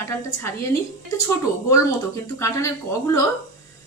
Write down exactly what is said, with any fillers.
কাঁঠালটা ছাড়িয়ে নিই। একটু ছোট গোল মতো, কিন্তু কাঁঠালের কগুলো